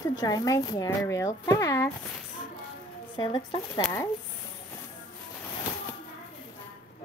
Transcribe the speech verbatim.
to dry my hair real fast. So it looks like this.